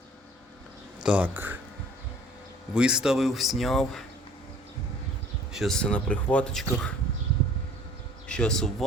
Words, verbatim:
Так, виставив, зняв. Зараз все на прихваточках. Зараз